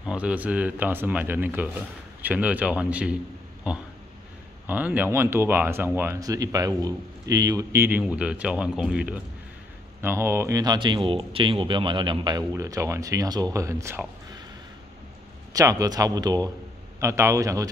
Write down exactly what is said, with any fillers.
然后这个是大师买的那个全热交换器，哇，好像两万多吧，三万，是一百五一一零五的交换功率的。然后因为他建议我建议我不要买到两百五的交换器，因为他说会很吵。价格差不多，那大家会想说。